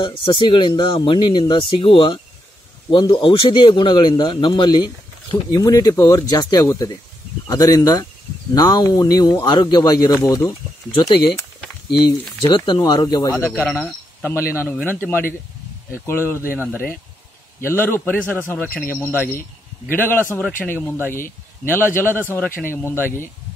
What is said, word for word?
ಸಸಿಗಳಿಂದ ಮಣ್ಣಿನಿಂದ ಸಿಗುವ ಒಂದು ಔಷಧೀಯ ಗುಣಗಳಿಂದ ನಮ್ಮಲ್ಲಿ ಇಮ್ಯುನಿಟಿ ಪವರ್ ಜಾಸ್ತಿ ಆಗುತ್ತದೆ. ಅದರಿಂದ ನಾವು ನೀವು ಆರೋಗ್ಯವಾಗಿರಬಹುದು, ಜೊತೆಗೆ ಈ ಜಗತ್ತನ್ನು ಆರೋಗ್ಯವಾಗಿ. ಕಾರಣ ತಮ್ಮಲ್ಲಿ ನಾನು ವಿನಂತಿ ಮಾಡಿಕೊಳ್ಳುವುದೇನೆಂದರೆ, ಎಲ್ಲರೂ ಪರಿಸರ ಸಂರಕ್ಷಣೆಗೆ ಮುಂದಾಗಿ, ಗಿಡಗಳ ಸಂರಕ್ಷಣೆಗೆ ಮುಂದಾಗಿ, ನೆಲ ಜಲದ ಸಂರಕ್ಷಣೆಗೆ ಮುಂದಾಗಿ